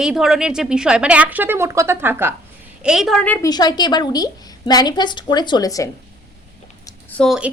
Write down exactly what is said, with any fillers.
এই ধরনের যে বিষয়, মানে একসাথে মোট কথা থাকা, এই ধরনের বিষয়কে এবার উনি ম্যানিফেস্ট করে চলেছেন। সো